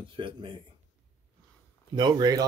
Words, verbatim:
fit me. No radar.